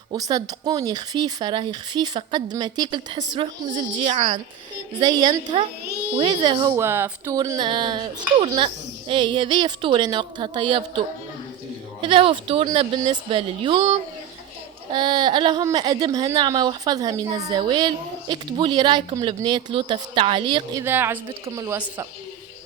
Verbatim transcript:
وصدقوني خفيفة، راهي خفيفة قد ما تاكل تحس روحك مازال جيعان. زينتها وهذا هو فطورنا. فطورنا اي هذه فطور انا وقتها طيبته. هذا هو فطورنا بالنسبة لليوم. آه اللهم أدمها نعمة واحفظها من الزوال. اكتبوا لي رايكم البنات لوطة في التعليق إذا عجبتكم الوصفة.